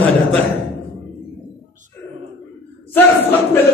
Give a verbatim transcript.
هذا صرف رقم